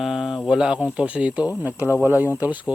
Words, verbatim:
Uh, wala akong tools dito. Nagkalawala yung tools ko.